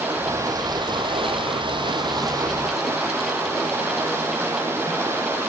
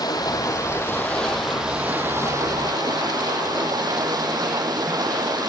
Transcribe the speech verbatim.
(no speech)